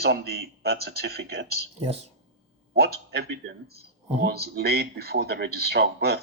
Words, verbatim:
on the birth certificate, yes, what evidence mm-hmm. was laid before the registrar of birth